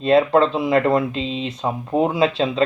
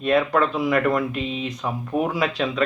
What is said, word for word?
ఏర్పడుతున్నటువంటి సంపూర్ణ చంద్ర